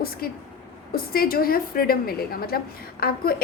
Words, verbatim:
उसके उससे जो है फ्रीडम मिलेगा, मतलब आपको